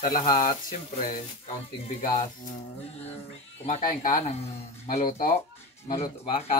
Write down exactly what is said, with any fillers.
sa lahat, siyempre, kaunting bigas. Kumakain ka ng maluto? Maluto ba?